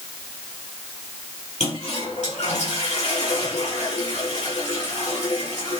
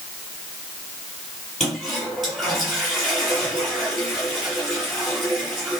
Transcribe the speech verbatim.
(no speech)